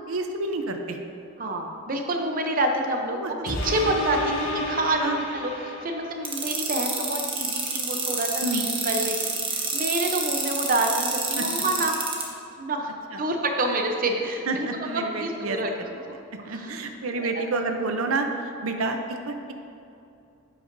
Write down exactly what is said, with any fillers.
Test भी नहीं करते। हाँ, बिल्कुल मुँह में नहीं डालते थे हम लोग, वो पीछे पड़ जाती थी कि खा लो, हाँ, खा लो। फिर मतलब मेरी बहन तो बहुत सीधी थी, वो थोड़ा-सा हुँ, तेज़ कर लेती थी। मेरे तो मुँह में वो डालती जब भी, मम्मा ना, ना, अच्छा। दूर हटो मेरे से। मैंने कहा मम्मा मेरी प्लीज़ बेटी भी दूर ऐसे हटो। करती है। मेरी बेटी को अगर बोलो ना, बेटा एक बार एक